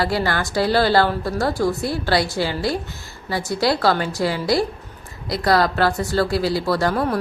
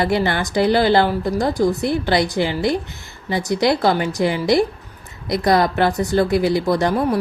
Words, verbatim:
అలాగే నా స్టైల్లో ఎలా ఉంటుందో చూసి ట్రై చేయండి, నచ్చితే కామెంట్ చేయండి. ఇక ప్రాసెస్లోకి వెళ్ళిపోదాము.